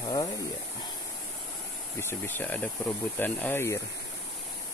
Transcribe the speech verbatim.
bahaya, bisa-bisa ada perebutan air.